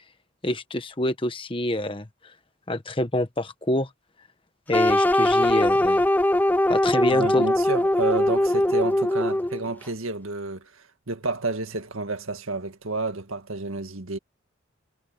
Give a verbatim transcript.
et je te souhaite aussi, heu, un très bon parcours et je te dis, heu, à très Euh, bientôt. bien sûr, euh, donc c'était en tout cas un très grand plaisir de, de partager cette conversation avec toi, de partager nos idées